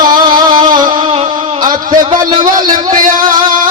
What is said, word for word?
अत वल वल पिया